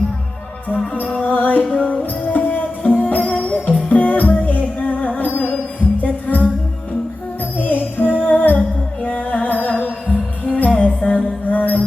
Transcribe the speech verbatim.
จะคอยดูแลแท้ไม่ห่างจะทำให้เธอทุกอย่างแค่สั่งผ่าน